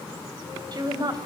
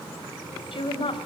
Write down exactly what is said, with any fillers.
She was not